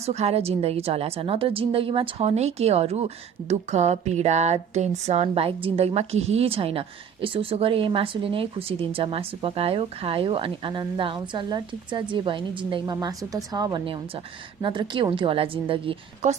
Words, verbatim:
सुखाएर जिन्दगी चलाछ, नत्र जिन्दगीमा छ नै केहरू, दुःख पीडा टेन्सन बाहेक जिन्दगीमा केही छैन। यसो उसो गरे ए मासुले नै खुसी दिन्छ, मासु पकायो खायो अनि आनन्द आउँछ, ल ठिक छ जे भयो नि जिन्दगीमा मासु त छ भन्ने हुन्छ, नत्र के हुन्थ्यो होला जिन्दगी। कस्तो